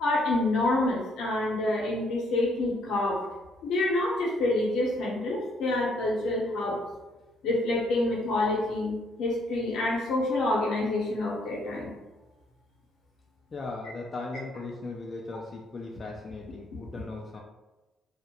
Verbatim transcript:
are enormous and uh, intricately carved. They are not just religious centers, they are cultural hubs, reflecting mythology, history, and social organization of their time. Yeah, the Thailand traditional village was equally fascinating. Wooden house